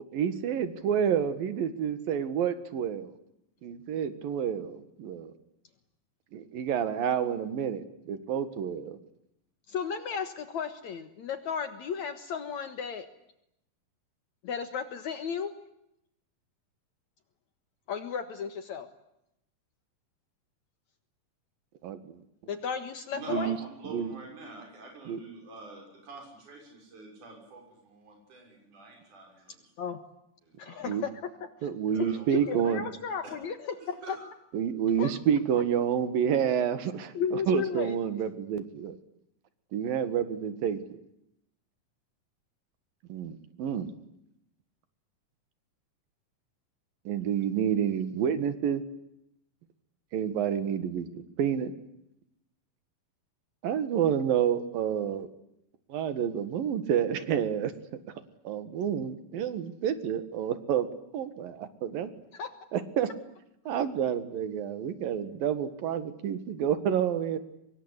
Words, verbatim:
He said twelve. He just didn't say what twelve. He said twelve. So he got an hour and a minute before twelve. So let me ask a question. Nathar, do you have someone that that is representing you? Or you represent yourself? Uh, Nathar, you slept no, away? I'm low right now. I, I can do uh, the concentration said try to focus on one thing. You know, I ain't trying to Oh. Will you speak on will you, will you speak on your own behalf or someone represent you? Do you have representation? Mm-hmm. And do you need any witnesses? Anybody need to be subpoenaed? I just want to know uh, why does a moon tat have a moon his picture on her profile? That's, I'm trying to figure out. We got a double prosecution going on here.